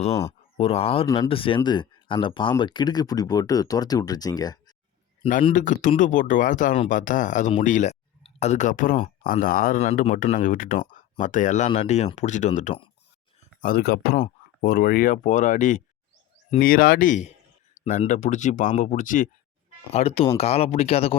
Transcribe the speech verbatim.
ஒரு ஆறு நண்டு சேர்ந்து அந்த பாம்பை கிடுக்கு பிடி போட்டு துரத்தி விட்டுருச்சிங்க. நண்டுக்கு துண்டு போட்டு வாழ்த்தாலும் பார்த்தா அது முடியல. அதுக்கப்புறம் அந்த ஆறு நண்டு மட்டும் நாங்கள் விட்டுட்டோம். மற்ற எல்லா நண்டையும் பிடிச்சிட்டு வந்துட்டோம். அதுக்கப்புறம் ஒரு வழியாக போராடி நீராடி நண்டை பிடிச்சி பாம்பை பிடிச்சி அடுத்து உன் காலை பிடிக்காத